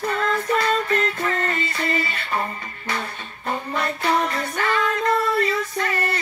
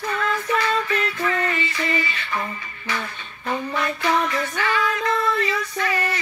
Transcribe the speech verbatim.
I'll be crazy. Oh my, oh my God, 'cause I know you say